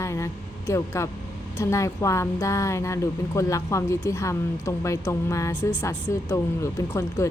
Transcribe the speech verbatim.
นะเกี่ยวกับทนายความได้นะหรือเป็นคนรักความยุติธรรมตรงไปตรงมาซื่อสัตย์ซื่อตรงหรือเป็นคนเกิด